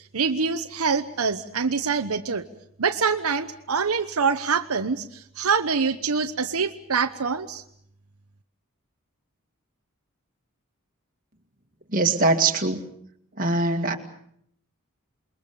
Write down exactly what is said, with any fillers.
Reviews help us and decide better. But sometimes online fraud happens. How do you choose a safe platforms? Yes, that's true. And